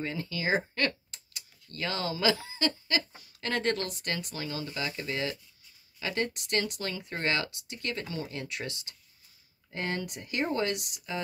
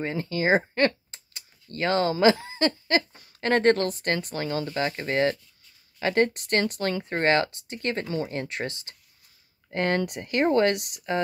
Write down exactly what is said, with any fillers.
in here. Yum. And I did a little stenciling on the back of it. I did stenciling throughout to give it more interest. And here was uh,